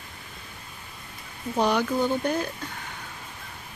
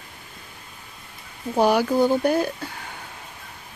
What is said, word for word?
vlog a little bit.